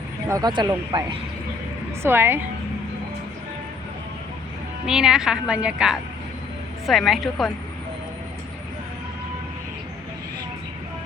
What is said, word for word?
เราก็จะลงไปสวยนี่นะคะบรรยากาศสวยไหมทุกคน